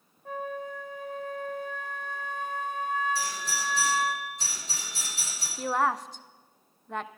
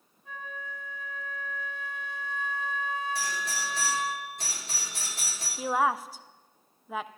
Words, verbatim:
He laughed. That